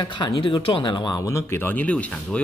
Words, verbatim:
看你这个状态的话，我能给到你六千左右。